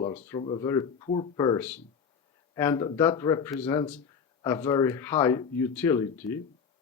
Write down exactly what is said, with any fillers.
from a very poor person, and that represents a very high utility